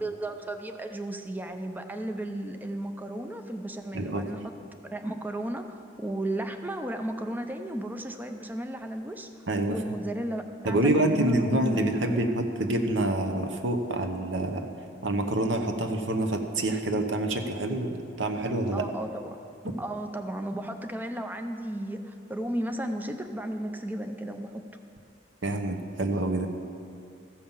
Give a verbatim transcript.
بالضبط، فبيبقى juicy يعني باقلّب ال المكرونة في البشاميل، وبعدين آه. أحط رق مكرونة واللحمة ورق مكرونة تاني، وبارُش شوية بشاميل على الوش، أيوه فاهم. والموتزاريلا بقى طب قولي لي بقى، أنتِ من النوع بتاعتك. اللي بيحب يحط جبنة فوق على ال على المكرونة ويحطها في الفرن فتسيح كده وتعمل شكل حلو وطعم حلو والّا آه، لأ؟ آه طبعًا، آه طبعًا، وباحط كمان لو عندي رومي مثلًا وشيدر باعمل mix جبن كده وباحطه. جامد، حلو أوي ده.